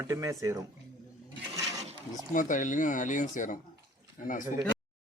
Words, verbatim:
மட்டுமே சேரும். இஸ்மத் அலியும் அலியும் சேரும்.